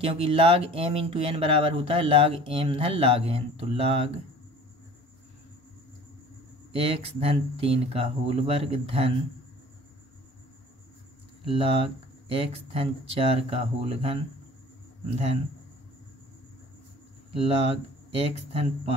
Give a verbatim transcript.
क्योंकि log m into N बराबर होता है log m धन log n, तो log x धन तीन का होल वर्ग धन log x धन चार का होल घन धन log x धन